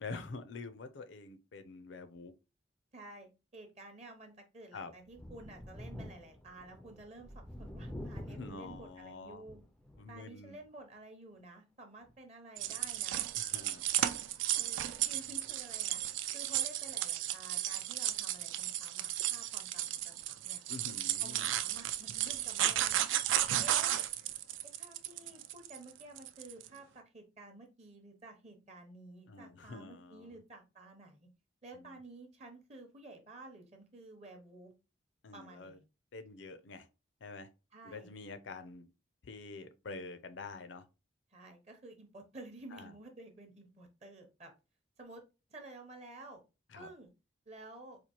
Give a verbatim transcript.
แปลว่า ลืมว่าตัวเองเป็น Werewolf ใช่ เหตุการณ์เนี่ยมันจะเกิดหลังจาครับ กที่คุณน่ะจะเล่นไปหลาย ๆ ตา แล้วคุณจะเริ่มสับสนว่า ตานี้คุณอ๋อ เล่นบทอะไรอยู่ ตามึน นี้ฉันเล่นบทอะไรอยู่นะ สามารถเป็นอะไรได้นะ เออ จริง ๆ คืออะไรนะ คือพอเล่นไปหลาย ๆ ตา การที่เราทำอะไรซ้ำ ๆ อะ ภาพความจำมันจะซ้ำไง อื้อฮืพอมันอ ซ้ำอะ มันจะเริ่มจำไม่ได้ เอ๊ะ ไอ้ภาพที่พูดกันเมื่อกี้มันคือภาพจากเหตุการณ์เมื่อกี้ หรือจากเหตุการณ์นี้ อะจากตฮาเมื่อกี้ หรืะ อจากตาไหน แล้วตานี้ฉันคือผู้ใหญ่บ้าน หรือฉันคือ Werewolf เอประมาณอ นี้ เต้นเยอะไง ใช่ไหม ใชมันก็จะ่ มีอาการที่เบลอกันได้เนาะ ใช่ ก็คือ Imposter ที่ไอม่า รู้ว่าตัวเองเป็น Imposter แบบสมมุติเฉลยออกมาแล้ว ปครับ ึ้ง แล้ว